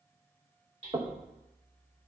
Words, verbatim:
(no speech)